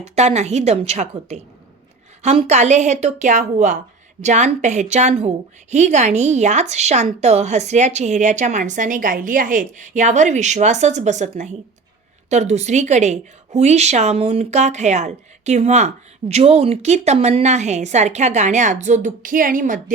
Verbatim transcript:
ऐकतानाही दमछाक होते. हम काले है तो क्या हुआ, जान पहचान हो ही गाणी याच शांत हसऱ्या चेहऱ्याच्या माणसाने गायली आहेत यावर विश्वासच बसत नाही. तर दुसरीकडे हुई शाम उनका ख्याल किंवा जो उनकी तमन्ना है सारख्या गाण्यात जो दुःखी आणि मध्य